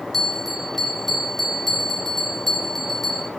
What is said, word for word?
(no speech)